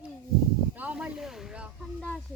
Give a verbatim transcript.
Normalde ora. Handa